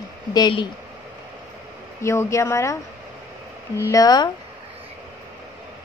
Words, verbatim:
Daily. ये हो गया हमारा ल